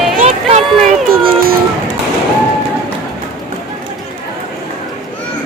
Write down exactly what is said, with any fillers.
Cake cut ಮಾಡ್ತಿದ್ದೀವಿ.